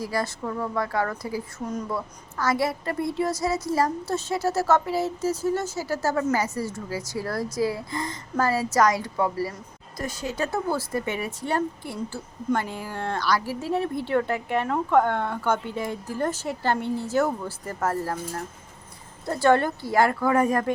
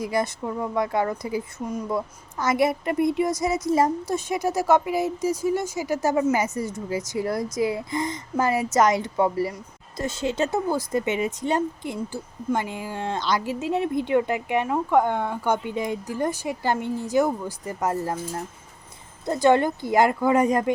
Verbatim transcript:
জিজ্ঞাসা করবো বা কারো থেকে শুনবো। আগে একটা ভিডিও ছেড়েছিলাম, তো সেটাতে কপিরাইট দিয়েছিল, সেটাতে আবার মেসেজ ঢুকেছিল যে মানে চাইল্ড প্রবলেম। তো সেটা তো বুঝতে পেরেছিলাম, কিন্তু মানে আগের দিনের ভিডিওটা কেন কপিরাইট দিল সেটা আমি নিজেও বুঝতে পারলাম না। তো চলো কি আর করা যাবে,